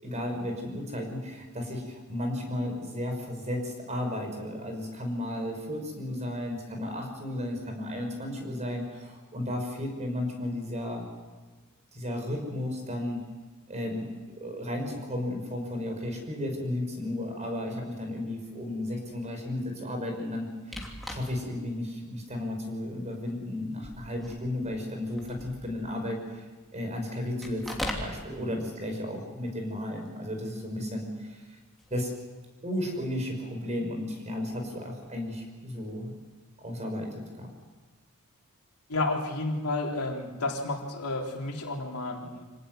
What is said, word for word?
egal in welchen Uhrzeiten, dass ich manchmal sehr versetzt arbeite. Also, es kann mal vierzehn Uhr sein, es kann mal achtzehn Uhr sein, es kann mal einundzwanzig Uhr sein und da fehlt mir manchmal dieser dieser Rhythmus dann, ähm, reinzukommen in Form von: „Ja, okay, ich spiele jetzt um siebzehn Uhr, aber ich habe mich dann irgendwie f um sechzehn Uhr dreißig hingesetzt zu arbeiten“ und dann schaffe ich's irgendwie nicht, mich da noch mal zu überwinden nach 'ner halben Stunde, weil ich dann so vertieft bin in Arbeit, äh, ans Klavier zu setzen zum Beispiel. Oder das Gleiche auch mit dem Malen. Also, das ist so 'n bisschen das ursprüngliche Problem und ja, das hast du auch eigentlich so ausarbeitet gehabt. Ja, auf jeden Fall. Ähm, das macht, äh, für mich auch noch mal 'n